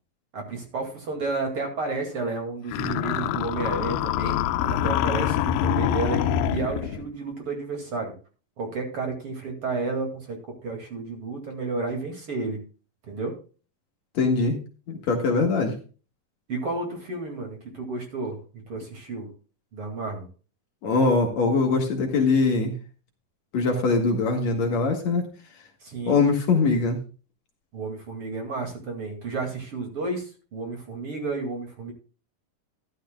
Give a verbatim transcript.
A principal função dela até aparece, ela é um dos inimigos do Homem-Aranha também. Até aparece que o poder dela é copiar o estilo de luta do adversário. Qualquer cara que enfrentar ela consegue copiar o estilo de luta, melhorar e vencer ele. Entendeu? Entendi. Pior que é verdade. E qual outro filme, mano, que tu gostou, que tu assistiu da Marvel? Ó, ó, eu gostei daquele. Eu já falei do Guardião da Galáxia, né? Sim, Homem-Formiga. o Homem-Formiga é massa também. Tu já assistiu os dois? O Homem-Formiga e o Homem-Formiga